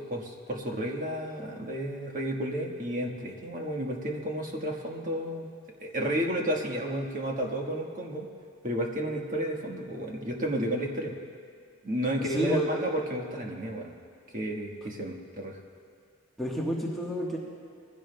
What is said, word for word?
por, por su regla de ridículo y entre igual, bueno, igual tiene como su trasfondo. Es ridículo y todo así, es un que mata todo con un combo, pero igual tiene una historia de fondo, pues bueno. Yo estoy metido en la historia. No he querido ver el manga porque me gusta el anime, bueno, que, que hicieron, la verdad. Pero es que muy chistoso porque